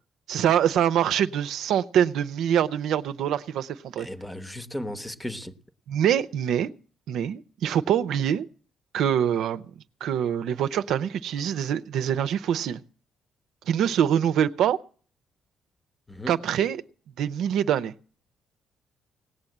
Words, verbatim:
C'est un, c'est un marché de centaines de milliards de milliards de dollars qui va s'effondrer. Eh bah justement, c'est ce que je dis. Mais, mais, mais, il faut pas oublier que, que les voitures thermiques utilisent des, des énergies fossiles qui ne se renouvellent pas Mhm. qu'après des milliers d'années.